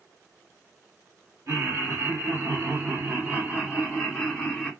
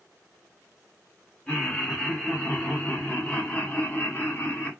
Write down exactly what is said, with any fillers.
(no speech)